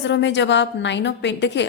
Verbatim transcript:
नजरों में जब आप नाइन ऑफ पेंटिकल